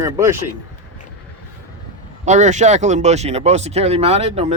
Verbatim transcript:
bushing. My rear shackle and bushing are both securely mounted. No